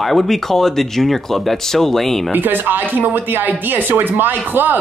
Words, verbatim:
Why would we call it the Junior Club? That's so lame. Because I came up with the idea, so it's my club.